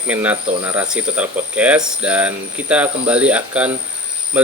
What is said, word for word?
Minato Narasi Total Podcast, dan kita kembali akan